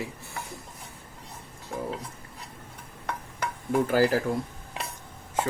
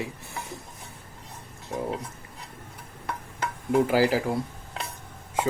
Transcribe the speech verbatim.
So do try it at home.